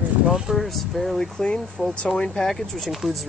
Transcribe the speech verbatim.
Bumper is fairly clean, full towing package, which includes